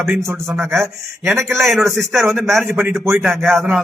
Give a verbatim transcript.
அப்படின்னு சொல்லிட்டு சொன்னாங்க. எனக்கு எல்லாம் என்னோட சிஸ்டர் வந்து மேரேஜ் பண்ணிட்டு போயிட்டாங்க. அதனால